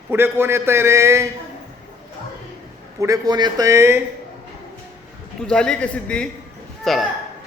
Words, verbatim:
पुढे कोण येतंय रे? पुढे कोण येतंय? तू झाली का सिद्धी? चला